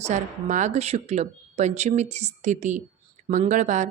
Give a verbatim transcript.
माघ शुक्ल पंचमी तिथि मंगलवार